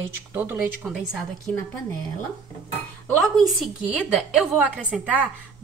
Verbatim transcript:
Leite, todo o leite condensado aqui na panela. Logo em seguida, eu vou acrescentar